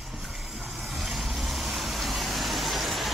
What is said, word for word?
(no speech)